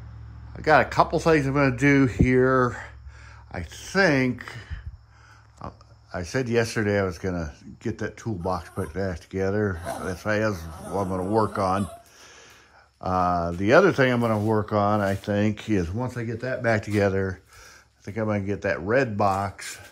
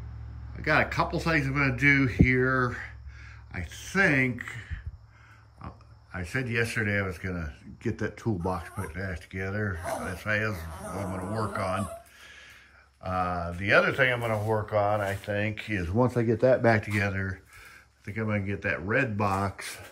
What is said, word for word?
I got a couple things I'm gonna do here. I think, uh, I said yesterday I was gonna get that toolbox put back together. That's what I'm gonna work on. Uh, the other thing I'm gonna work on, I think, is once I get that back together, I think I'm gonna get that red box